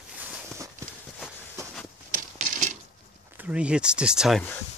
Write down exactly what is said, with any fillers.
Three hits this time.